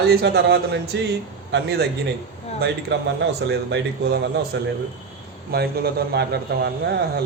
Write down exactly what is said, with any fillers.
చేసిన తర్వాత నుంచి అన్నీ తగ్గినాయి. బయటికి రమ్మన్నా వస్తలేదు, బయటికి పోదామన్నా వస్తలేదు, మా ఇంట్లోతో మాట్లాడతామన్నా